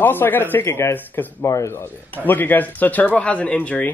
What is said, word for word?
Also, I got a ticket, guys, because Mario's all there. Look, you guys. So Turbo has an injury.